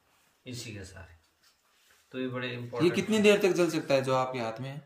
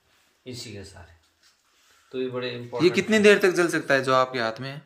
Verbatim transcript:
इसी के सारे। तो ये बड़े इम्पोर्टेंट। ये कितनी देर तक जल सकता है जो आपके हाथ में है?